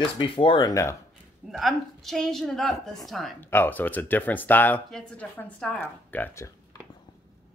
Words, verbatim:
this before or no? I'm changing it up this time. Oh, so it's a different style? Yeah, it's a different style. Gotcha.